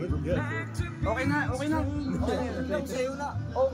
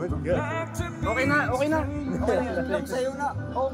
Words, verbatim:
Good. Okay na, okay na. Okay na, sa'yo na.